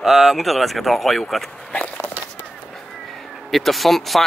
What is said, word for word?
Uh, mutatom ezeket a hajókat. Itt a